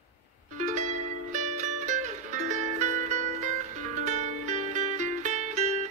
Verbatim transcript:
(no speech)